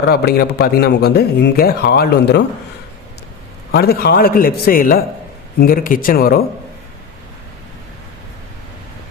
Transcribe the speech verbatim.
அப்படிங்கிறப்ப பார்த்திங்கன்னா நமக்கு வந்து இங்கே ஹால் வந்துடும். அடுத்து ஹாலுக்கு லெஃப்ட் சைடில் இங்கே ஒரு கிச்சன் வரும்.